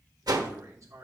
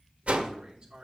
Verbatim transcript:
range. All right.